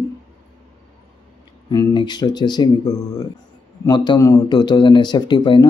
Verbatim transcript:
and next వచ్చేసి మీకు మొత్తం టూ థౌజండ్ ఎస్ఎఫ్టీ పైన